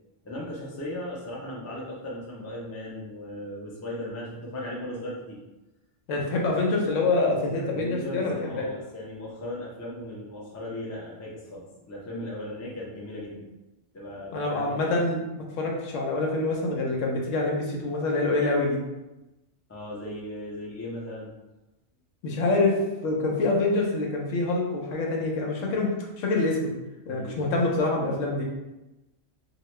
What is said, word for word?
انما كشخصيه الصراحه انا متعلق اكتر مثلا بايرون مان و- وسبايدر مان، كنت بتفرج عليهم وانا صغير كتير. يعني بتحب افنجرز اللي هو سلسله افنجرز دي ولا افنجرز اه، بتحبها؟ بس يعني مؤخرا افلامهم المؤخره دي لا فاكس خالص، الافلام الاولانيه كانت جميله جدا، تبقى انا تضحك عامه كده. ما اتفرجتش على ولا فيلم مثلا غير اللي كانت بتيجي على ام بي سي اتنين مثلا، اللي هي القليله قوي دي. اه زي زي ايه مثلا؟ مش عارف، كان في افنجرز اللي كان فيه هالك وحاجه تانية كده، مش فاكر مش فاكر الاسم. يعني مش مهتم بصراحه بالافلام دي.